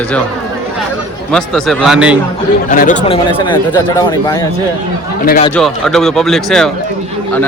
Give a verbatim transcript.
જો મસ્ત છે પ્લાનિંગ અને રૂક્ષ્મણી મને છે ને ધજા ચડાવવાની પાસે છે અને જો આટલું બધું પબ્લિક છે અને